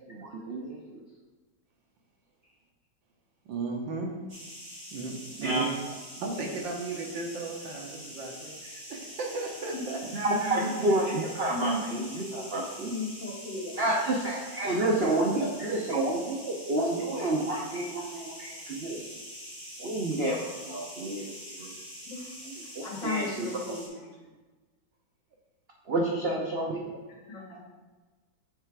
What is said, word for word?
Mm-hmm. Mm-hmm. Yeah. I'm thinking I'm muted this whole time. This is ugly. No, no, you doing it. You're talking about me. You're talking about me. Now, listen. Hey, listen. When you listen, when you invite me to this, we never talk here. One thing, what you saying, Shorty?